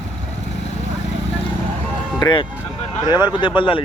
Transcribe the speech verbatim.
డ్రే డ్రైవర్కు దెబ్బలు తగిలి